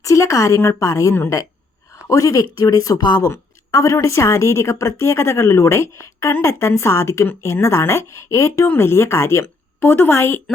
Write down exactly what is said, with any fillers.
ചില കാര്യങ്ങൾ പറയുന്നുണ്ട്. ഒരു വ്യക്തിയുടെ സ്വഭാവം അവരുടെ ശാരീരിക പ്രത്യേകതകളിലൂടെ കണ്ടെത്താൻ സാധിക്കും എന്നതാണ് ഏറ്റവും വലിയ കാര്യം. പൊതുവായി